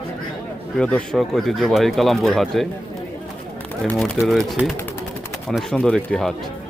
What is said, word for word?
প্রিয় দর্শক, ঐতিহ্যবাহী কালামপুর হাটে এই মুহূর্তে রয়েছি। অনেক সুন্দর একটি হাট।